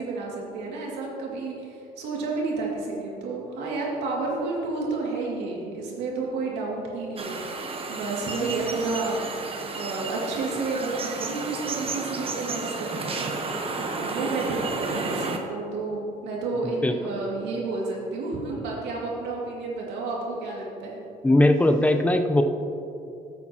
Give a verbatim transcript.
बना सकती है ना, ऐसा कभी सोचा भी नहीं था किसी ने। तो हाँ यार, पावरफुल टूल तो है ये, इसमें तो कोई डाउट ही नहीं है। बस वही अपना अ, अच्छे से यूज़ तरीके से यूटिलाइज करना वो बेटर लगता है इसमें। तो मैं तो एक बिल्कुल। अ, ये बोल सकती हूँ बाकी आप अपना ओपिनियन बताओ, आपको क्या लगता है? मेरे को लगता है एक ना एक वो